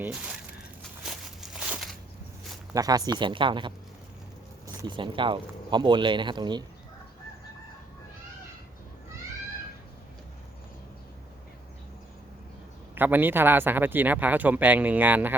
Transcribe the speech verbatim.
นี้ราคา สี่แสนเก้าพัน นะครับ สี่แสนเก้าพัน พร้อมโอนเลยนะครับตรงนี้ครับวันนี้ทาราสังฆปาจีนะครับพาเข้าชมแปลงหนึ่งงานนะครับ